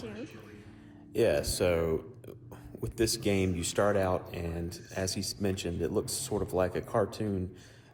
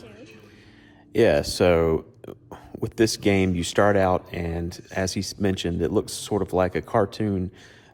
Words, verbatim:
Yeah, so with this game, you start out, and as he mentioned, it looks sort of like a cartoon